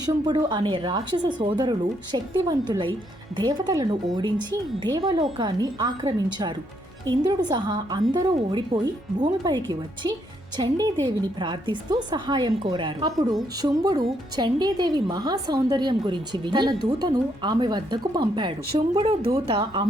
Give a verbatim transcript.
శుంభుడు అనే రాక్షస సోదరులు శక్తివంతులై దేవతలను ఓడించి దేవలోకాన్ని ఆక్రమించారు. ఇంద్రుడు సహా అందరూ ఓడిపోయి భూమిపైకి వచ్చి చండీదేవిని ప్రార్థిస్తూ సహాయం కోరారు. అప్పుడు శుంభుడు చండీదేవి మహా సౌందర్యం గురించి విని తన దూతను ఆమె వద్దకు పంపాడు. శుంభుడు దూత